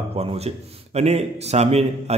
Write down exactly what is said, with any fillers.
આપવાનો છે અને સામે